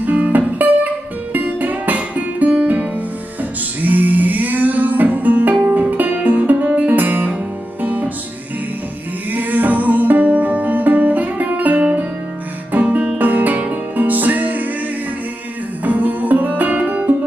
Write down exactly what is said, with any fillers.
(no speech)